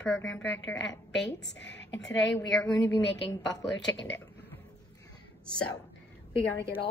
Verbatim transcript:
program director at Bates, and today we are going to be making buffalo chicken dip. So we gotta get all